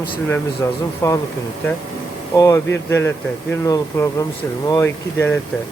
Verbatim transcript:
silmemiz lazım. Fanuc ünite. O bir delete. Bir nolu programı silelim. O iki delete.